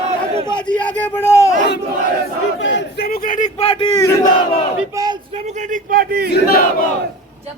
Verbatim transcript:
जी आगे बढ़ो, peoples democratic party जिंदाबाद, पीपल्स डेमोक्रेटिक पार्टी जिंदाबाद।